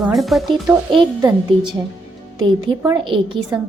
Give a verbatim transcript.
ગણપતિ તો એકદંતી છે, તેથી પણ એકી સંખ્યા